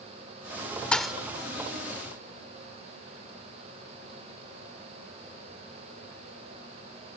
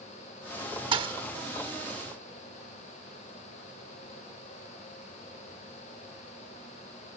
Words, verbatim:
(no speech)